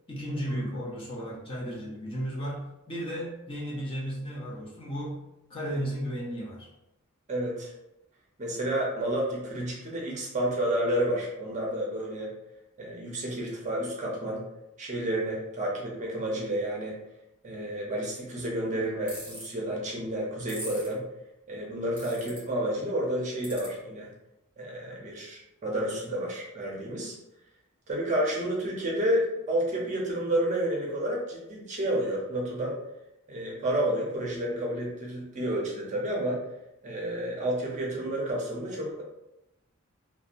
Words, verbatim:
İkinci büyük ordusu olarak caydırıcı bir gücümüz var. Bir de değinebileceğimiz ne var dostum? Bu Karadeniz'in güvenliği var. Mesela Malatya Kırıçıklı'da X-band radarları var. Onlar da böyle e, yüksek irtifa, üst katman şeylerini takip etmek amacıyla, yani e, balistik füze gönderilme Rusya'dan, Çin'den, Kuzey Kore'den e, bunları takip etme amacıyla orada şey de var yine, e, bir radar üssü de var verdiğimiz. Tabii karşılığında Türkiye'de altyapı yatırımlarına yönelik olarak ciddi bir şey alıyor NATO'dan. E, para alıyor, projelerini kabul ettirdiği ölçüde tabii, ama e, altyapı yatırımları kapsamında çok